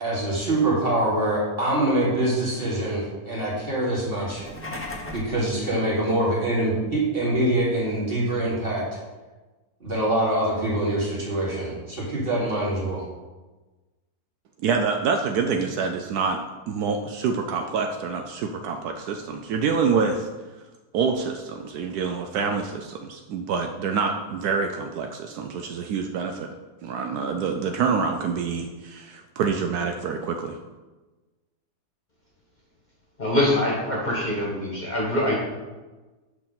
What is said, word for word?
as a superpower where I'm gonna make this decision and I care this much because it's gonna make a more of an immediate and deeper impact than a lot of other people in your situation. So keep that in mind as well. Yeah, that, that's a good thing you said. It's not super complex. They're not super complex systems. You're dealing with old systems. You're dealing with family systems, but they're not very complex systems, which is a huge benefit. Uh, the, the turnaround can be pretty dramatic very quickly. Well, listen, I appreciate everything you say. I really,